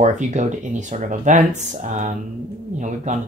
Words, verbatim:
Or if you go to any sort of events, um, you know, we've gone to